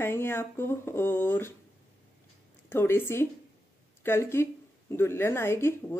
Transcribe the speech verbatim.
दिखाएंगे आपको। और थोड़ी सी कल की दुल्हन आएगी वो